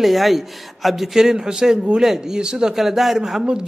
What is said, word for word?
leeyahay Cabdikariin Xuseen Guuleed iyo sidoo kale Daahir Maxamuud